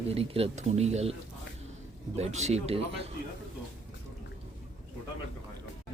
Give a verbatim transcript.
விரிக்கிற துணிகள், பெட்ஷீட்டு,